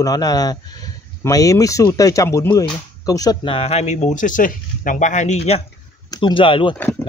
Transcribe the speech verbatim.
Nó là máy Mitsu T một trăm bốn mươi nhá. Công suất là hai mươi bốn xê xê, dòng ba mươi hai ni nhá. Tum rời luôn.